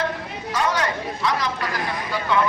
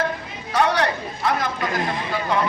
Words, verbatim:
তাহলে আমি আপনাদের